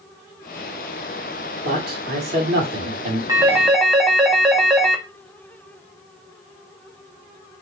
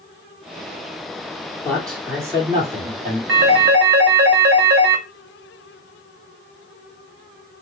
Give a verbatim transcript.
But I said nothing, and...